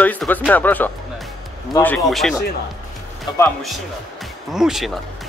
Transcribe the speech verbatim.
To isto, ko si mene prošao? Ne. Mužik, mušina. Pa ba, mušina. Mušina.